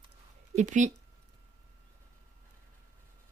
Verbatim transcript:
Et puis